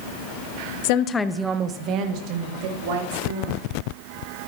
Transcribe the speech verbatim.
Sometimes you almost vanished in the thick white snow.